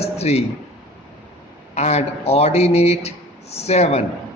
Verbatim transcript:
three and ordinate seven.